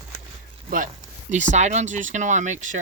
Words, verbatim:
But these side ones, you're just going to want to make sure